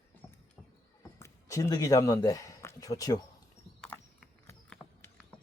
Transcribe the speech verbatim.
진드기 잡는데 좋지요.